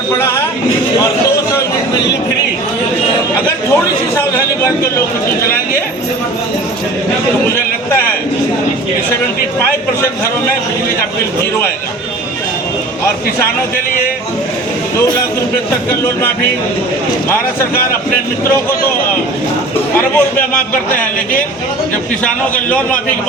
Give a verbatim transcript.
पड़ा है और दो सौ यूनिट बिजली फ्री। अगर थोड़ी सी सावधानी बरत कर लोग चलाएंगे तो मुझे लगता है कि पचहत्तर परसेंट घरों में बिजली का बिल जीरो आएगा। और किसानों के लिए दो लाख रुपए तक का लोन माफी। भारत सरकार अपने मित्रों को तो अरबों रुपया माफ करते हैं, लेकिन जब किसानों के लोन माफी